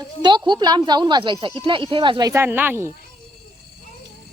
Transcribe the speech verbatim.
तो खूप लांब जाऊन वाजवायचा, इथल्या इथे वाजवायचा नाही.